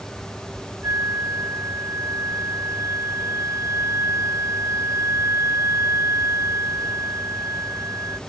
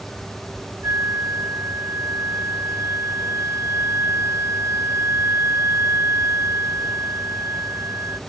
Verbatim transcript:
(no speech)